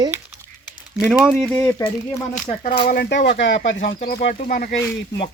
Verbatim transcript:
minimum ఇది పెరిగి మన చెక్క రావాలంటే ఒక పది సంవత్సరాల పాటు మనకి మొక్క